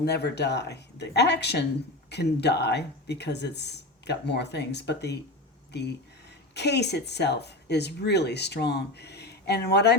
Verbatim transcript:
never die. The action can die because it's got more things, but the the case itself is really strong. And what I